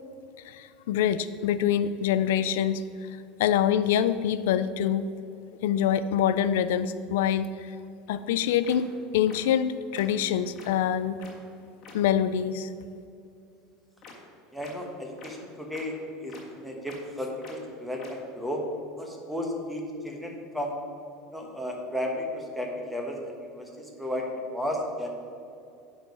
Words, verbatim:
bridge between generations, allowing young people to enjoy modern rhythms while appreciating ancient traditions and melodies. Yeah, you know, education today is in Egypt continues to develop and grow. You know, schools teach children from you know uh, primary to secondary levels, and universities provide advanced learning